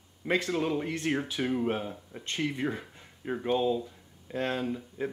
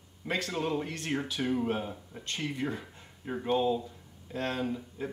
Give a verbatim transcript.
makes it a little easier to uh, achieve your, your goal, and it